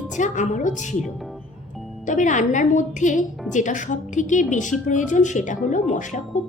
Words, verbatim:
ইচ্ছা আমারও ছিল। তবে রান্নার মধ্যে যেটা সব থেকে বেশি প্রয়োজন সেটা হলো মশলা খুব